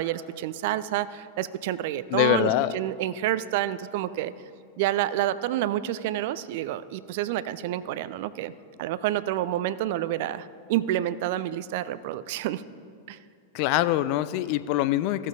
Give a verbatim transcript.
ya la escuché en salsa, la escuché en ¿De reguetón, la escuché verdad? en en hairstyle, entonces como que ya la la adaptaron a muchos géneros y digo y pues es una canción en coreano, ¿no? Que a lo mejor en otro momento no lo hubiera implementado a mi lista de reproducción. Claro, no, sí, y por lo mismo de que